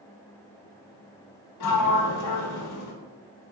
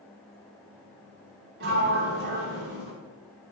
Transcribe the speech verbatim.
(no speech)